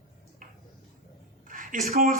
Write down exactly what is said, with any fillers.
school